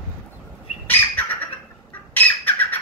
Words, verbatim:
(no speech)